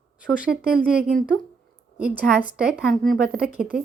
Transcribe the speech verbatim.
সর্ষের তেল দিয়ে কিন্তু এই ঝাঁঝটায় থানকুনি পাতাটা খেতে